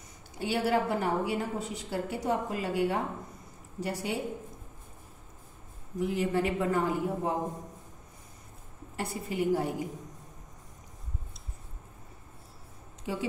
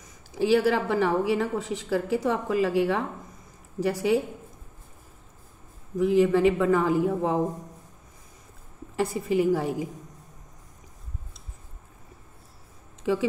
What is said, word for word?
ये अगर आप बनाओगे ना कोशिश करके तो आपको लगेगा जैसे ये मैंने बना लिया, वाओ, ऐसी फीलिंग आएगी। क्योंकि